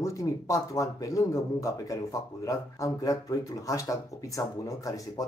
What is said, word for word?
În ultimii patru ani, pe lângă munca pe care o fac cu drag, am creat proiectul hashtag O Pizza Bună, care se poate